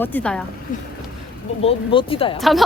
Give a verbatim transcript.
멋지다야. 뭐, 뭐, 멋지다야. 잠깐.